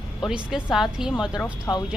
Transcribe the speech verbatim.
और इसके साथ ही मदर ऑफ थाउजेंड